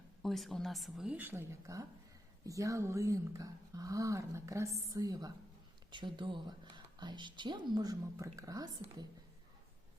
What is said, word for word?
Ось у нас вийшла яка ялинка. Гарна, красива, чудова. А ще можемо прикрасити